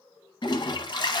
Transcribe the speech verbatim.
(no speech)